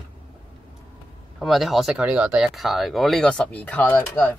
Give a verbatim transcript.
咁有啲可惜佢呢個得一卡，如果呢個十二卡咧，真係